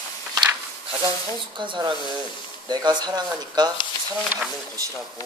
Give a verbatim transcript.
가장 성숙한 사람은 내가 사랑하니까 사랑받는 곳이라고